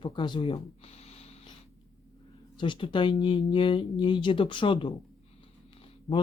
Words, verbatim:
pokazują. Coś tutaj nie, nie, nie idzie do przodu.